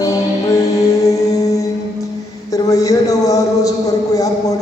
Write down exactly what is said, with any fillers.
ఇరవై ఏడవ రోజు వరకు ఏర్పాటు